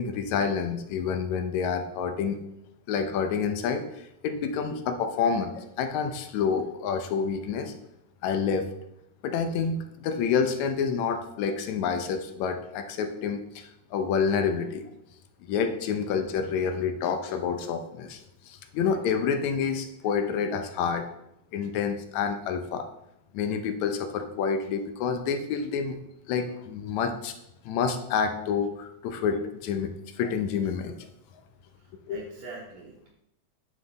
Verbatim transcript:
resilience even when they are hurting, like hurting inside. It becomes a performance. I can't slow uh, show weakness. I left. But I think the real strength is not flexing biceps but accepting a vulnerability. Yet gym culture rarely talks about softness. You know, everything is portrayed as hard, intense, and alpha. Many people suffer quietly because they feel they like much must act to to fit gym fit in gym image. Exactly.